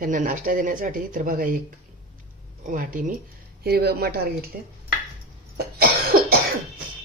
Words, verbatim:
त्यांना नाश्ता देण्यासाठी. तर बघा एक वाटी मी हिरवे मटार घेतले.